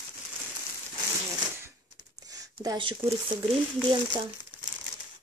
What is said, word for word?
Вот. Дальше курица-гриль, лента.